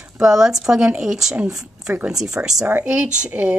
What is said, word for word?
But let's plug in H and frequency first. So our H is